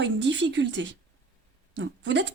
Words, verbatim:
une difficulté. Non. Vous n'êtes